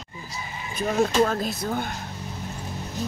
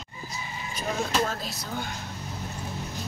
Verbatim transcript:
Cuma bertuah guys, oh.